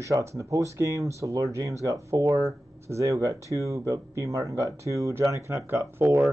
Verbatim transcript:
shots in the post game. So Lord James got four, Cezeo got two, B. Martin got two, Johnny Canuck got four.